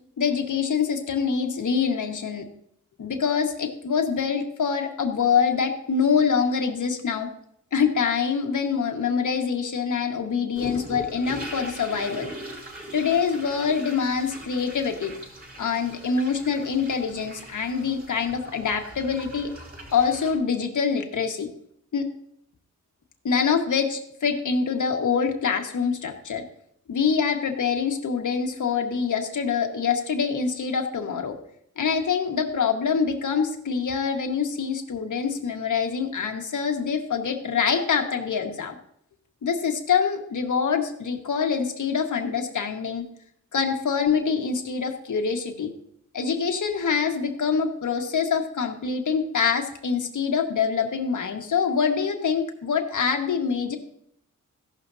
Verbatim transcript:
The education system needs reinvention because it was built for a world that no longer exists now. A time when mo- memorization and obedience were enough for survival. Today's world demands creativity and emotional intelligence and the kind of adaptability, also digital literacy, n- none of which fit into the old classroom structure. We are preparing students for the yesterday, yesterday instead of tomorrow. And I think the problem becomes clear when you see students memorizing answers they forget right after the exam. The system rewards recall instead of understanding, conformity instead of curiosity. Education has become a process of completing tasks instead of developing minds. So, what do you think? What are the major